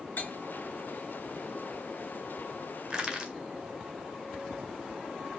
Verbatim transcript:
(no speech)